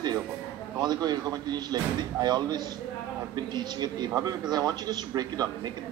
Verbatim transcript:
এরকম তোমাদেরকে এরকম একটা জিনিস লিখে দিই। I always have been teaching it এইভাবে because I want you guys to break it down, make it